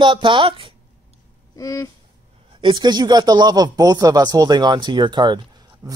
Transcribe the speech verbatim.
that pack? Mm. It's because you got the love of both of us holding on to your card.